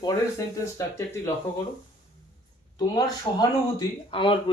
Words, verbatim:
পরের সেন্টেন্স স্ট্রাকচারটি লক্ষ্য করো। তোমার সহানুভূতি আমার